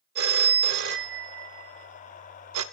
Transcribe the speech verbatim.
(no speech)